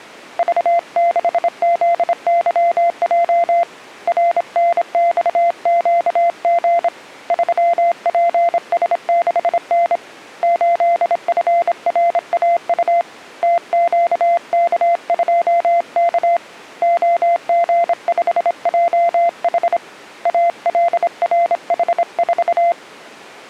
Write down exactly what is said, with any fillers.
(no speech)